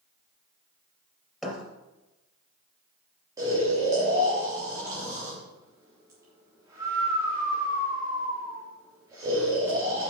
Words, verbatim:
(no speech)